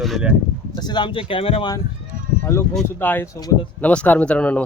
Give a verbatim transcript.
आहे. तसेच आमचे कॅमेरामॅन आलोक भाऊ सुद्धा आहेत सोबतच. नमस्कार मित्रांनो.